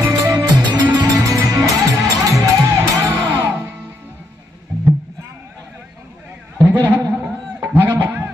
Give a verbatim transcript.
भागा